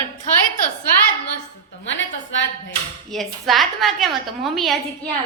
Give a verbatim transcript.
થઈ તો સ્વાદ મસ્ત હતો, મને તો સ્વાદ ભાઈ. યસ, સ્વાદમાં કેમ હતો? મમ્મી આજે ક્યાં